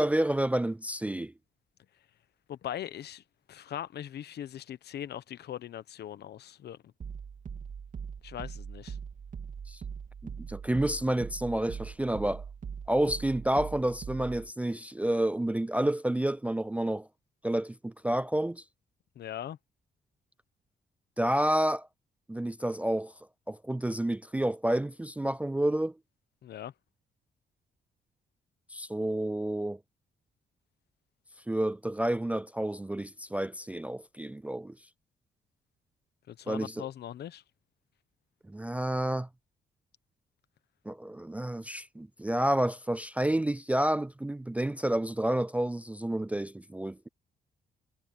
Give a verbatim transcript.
wäre, wäre bei einem C. Wobei, ich frage mich, wie viel sich die zehn auf die Koordination auswirken. Ich weiß es nicht. Okay, müsste man jetzt nochmal recherchieren, aber ausgehend davon, dass wenn man jetzt nicht äh, unbedingt alle verliert, man noch immer noch relativ gut klarkommt. Ja. Da, wenn ich das auch aufgrund der Symmetrie auf beiden Füßen machen würde. Ja. So für dreihunderttausend würde ich zwei zehn aufgeben, glaube ich. Für zweihunderttausend noch nicht? Ja. Ja, wahrscheinlich ja, mit genügend Bedenkzeit, aber so dreihunderttausend ist eine Summe, mit der ich mich wohlfühle.